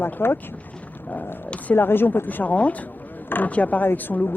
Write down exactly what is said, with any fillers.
La coque, euh, c'est la région Poitou-Charentes, donc qui apparaît avec son logo.